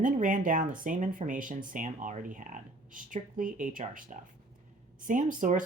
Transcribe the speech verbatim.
and then ran down the same information Sam already had, strictly H R stuff. Sam's source